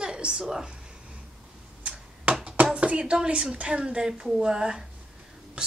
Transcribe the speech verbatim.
Så. De liksom tänder på